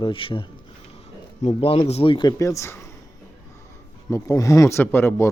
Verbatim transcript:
Короче, ну банк злий капець. Ну, по-моєму, це перебор.